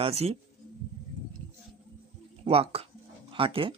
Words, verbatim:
রাজি ওয়াক হাঁটে।